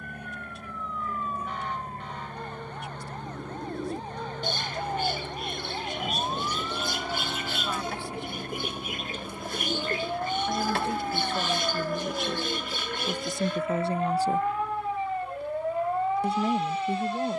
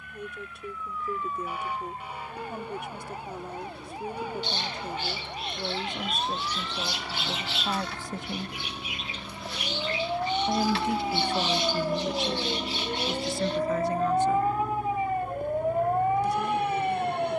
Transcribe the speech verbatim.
Later, Jacob greeted the article, upon which Mister Carlyle was really Park City. I am deeply sorry for you, Richard, was the sympathizing answer. His name, who he was.